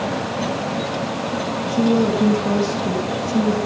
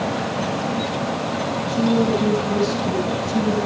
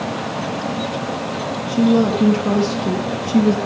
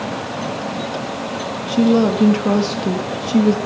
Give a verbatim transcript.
She was in trust school. She was